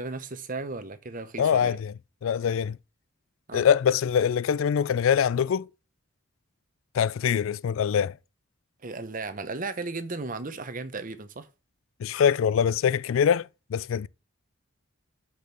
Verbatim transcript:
بنفس السعر ولا كده اه رخيصة عادي يعني. يعني، لا زينا. لا اه. بس اللي اللي اكلت منه كان غالي عندكم، بتاع الفطير اسمه القلاع. القلاع، ما القلاع غالي جدا وما عندوش احجام تقريبا، صح؟ مش فاكر والله، بس هي كانت كبيره بس كانت